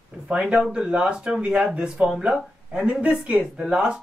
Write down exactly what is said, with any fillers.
To find out the last term, we have this formula, and in this case the last